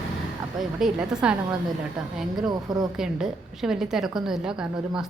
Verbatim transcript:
അപ്പോൾ ഇവിടെ ഇല്ലാത്ത സാധനങ്ങളൊന്നുമില്ല കേട്ടോ. ഭയങ്കര ഓഫറും ഒക്കെ ഉണ്ട്. പക്ഷേ വലിയ തിരക്കൊന്നുമില്ല. കാരണം ഒരു മാസത്തെ